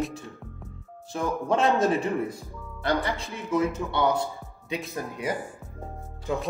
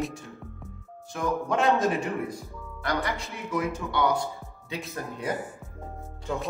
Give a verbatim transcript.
to. So what I'm going to do is, I'm actually going to ask Dixon here to